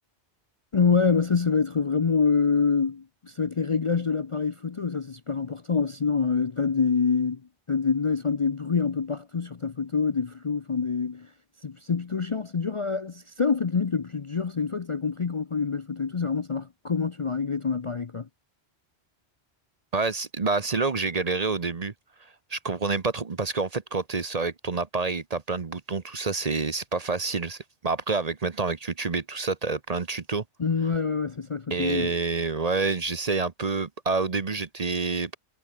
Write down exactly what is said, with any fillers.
Ouais, bah ça, ça va être vraiment euh, ça va être les réglages de l'appareil photo. Ça, c'est super important, hein. Sinon, euh, t'as des, t'as des noise, enfin, des bruits un peu partout sur ta photo, des flous, enfin, des... C'est c'est plutôt chiant. C'est dur à... C'est ça, en fait, limite, le plus dur, c'est une fois que tu as compris comment prendre une belle photo et tout, c'est vraiment savoir comment tu vas régler ton appareil, quoi. Ouais, c'est bah, c'est là où j'ai galéré au début. Je comprenais pas trop parce qu'en fait quand t'es sur- avec ton appareil et que t'as plein de boutons tout ça c'est c'est pas facile. C'est- Bah, après avec maintenant avec YouTube et tout ça t'as plein de tutos Mm, ouais, ouais, ouais, c'est ça, il faut s'y... et ouais j'essaye un peu. Ah, au début j'étais